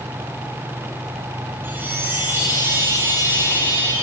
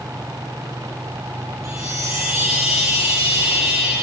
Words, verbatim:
(no speech)